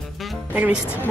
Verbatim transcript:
Tervist!